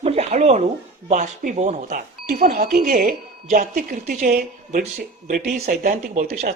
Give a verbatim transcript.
म्हणजे हळूहळू बाष्पीभवन होतात. स्टीफन हॉकिंग हे जागतिक कीर्तीचे ब्रिटिश ब्रिटिश सैद्धांतिक भौतिकशास्त्र